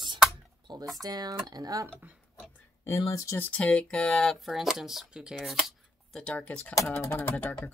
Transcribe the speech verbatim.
pull this down and up. And let's just take, uh, for instance, who cares, the darkest, uh, one of the darker